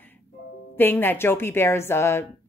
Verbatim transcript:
thing that Jopi Bear's uh,